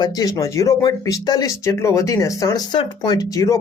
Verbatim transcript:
પચીસનો zero point પિસ્તાલીસ જેટલો વધીને સડસઠ પોઈન્ટ ઝીરો